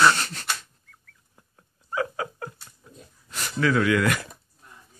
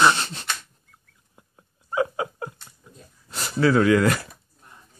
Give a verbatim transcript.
ねえのりえね。